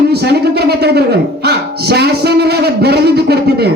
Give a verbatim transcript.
ಶಾಲೆ ಕತ್ರ ಬರ್ತಾ ಇದ್ರು ಶಾಸನದಾಗ ಬರೆದಿದ್ದು ಕೊಡ್ತಿದ್ದೆ